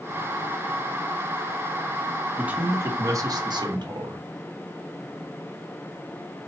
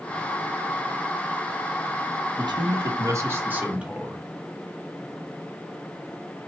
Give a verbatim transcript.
The tomb of Ignesis the Centaur.